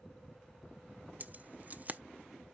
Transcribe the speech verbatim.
(no speech)